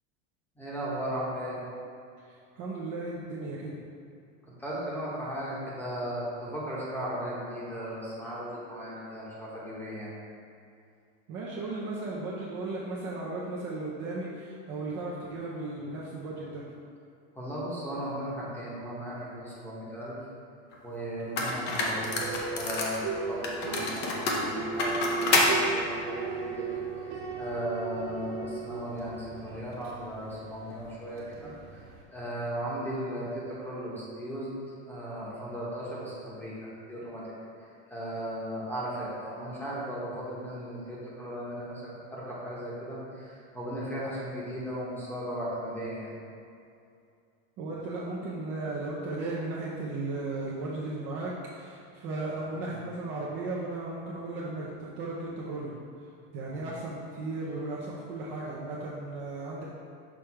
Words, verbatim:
ايه الاخبار؟ عامله ايه؟ الحمد لله. ايه الدنيا كده؟ كنت عايز اكلمك في حاجه كده. كنت بفكر اشتري عربيه جديده بس معايا بادجت معينه كده، مش عارف اجيب ايه يعني. ماشي، قول لي مثلا البادجت واقول لك مثلا العربيات مثلا اللي قدامي او اللي تعرف تجيبها بال- بنفس البادجت ده. والله بص، هو انا قدامي حاجتين. انا معايا في حدود سبعمية الف، وقدامي عربيه لانبورجيني لامبورجيني. آه بس معمول يعني ستة مليون، عامله سبعمية وشويه كده. آه عندي التويوتا كرول اكسكيوزد، آه ألفين وتلتاشر بس فابريكا دي اوتوماتيك. آه اعلى فئة. فانا مش عارف بقى، بفضل بين التويوتا كرول لان انا نفسي اركب حاجة زي كده، وبين الفئات عشان جديدة ومستوى جودة اعتمادية يعني. هو انت لا ممكن، آه، لو انت غالي من ناحيه ال- البادجت اللي معاك، ف او من ناحيه مثلا العربيه، فانا ممكن اقول لك انك تختار التويوتا كرولا. يعني مم. احسن بكتير، احسن في كل حاجه عامه. آه، عندك